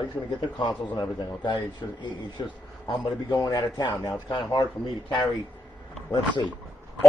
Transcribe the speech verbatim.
He's going to get their consoles and everything, okay? It's just, it's just, I'm going to be going out of town. Now, it's kind of hard for me to carry, let's see,